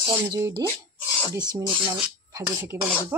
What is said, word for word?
কম জুই দি বিশ মিনিট মান ভাজি থাকিব লাগিব।